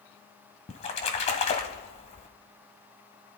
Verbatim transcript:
(no speech)